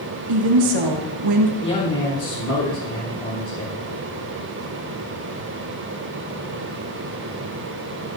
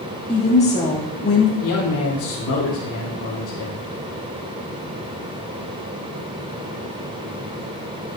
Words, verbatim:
Even so, when the young man smote his hand on his head.